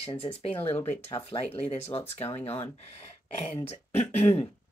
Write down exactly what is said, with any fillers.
It's been a little bit tough lately. There's lots going on, and